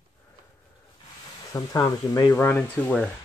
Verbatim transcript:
Sometimes you may run into where